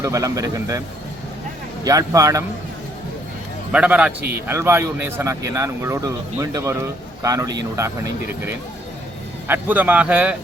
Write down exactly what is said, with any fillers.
வலம் பெறுகின்ற யாழ்ப்பாணம் வடபராட்சி அல்வாயூர் நேசனாகிய நான் உங்களோடு மீண்டும் ஒரு காணொளியினூடாக இணைந்திருக்கிறேன். அற்புதமாக